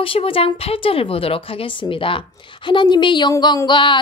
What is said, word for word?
십오 장 팔 절을 보도록 하겠습니다. 하나님의 영광과